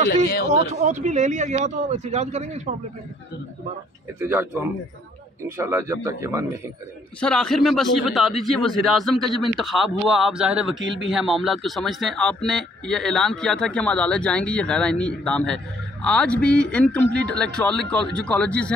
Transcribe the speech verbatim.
Oath भी ले लिया गया तो एहतजाज करेंगे इस मामले पे दोबारा? एहतजाज तो हम इंशाल्लाह जब तक ये मन नहीं करेंगे। सर आखिर में बस ये बता दीजिए, वज़ीर-ए-आज़म का जब इंतखाब हुआ, आप ज़ाहिर वकील भी हैं, मामला को समझते हैं, आपने ये ऐलान किया था कि हम अदालत जाएंगे, ये गैर आईनी इक़दाम है। आज भी इनकम्प्लीट इलेक्टोरल जो कॉलेजेस हैं